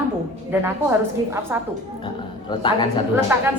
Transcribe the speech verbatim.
lampu dan aku harus give up satu. Uh, letakkan satu. Letakkan